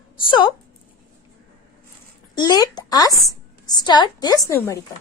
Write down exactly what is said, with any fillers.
So let us start this numerical.